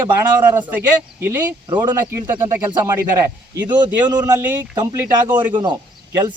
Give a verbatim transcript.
ಬಾಣಾವರ ರಸ್ತೆಗೆ ಇಲ್ಲಿ ರೋಡನ್ನ ಕೀಳ್ತಕ್ಕಂಥ ಕೆಲಸ ಮಾಡಿದ್ದಾರೆ. ಇದು ದೇವನೂರಿನಲ್ಲಿ ಕಂಪ್ಲೀಟ್ ಆಗೋವರೆಗೂ ಕೆಲಸ